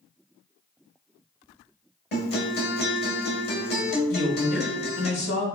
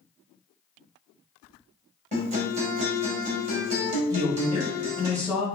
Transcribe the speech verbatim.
Io and I saw